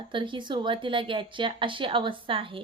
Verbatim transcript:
तर ही सुरुवातीला गॅसची अशी अवस्था आहे.